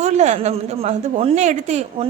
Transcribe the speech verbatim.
ஊரில் அந்த வந்து அது ஒன்றை எடுத்து ஒன்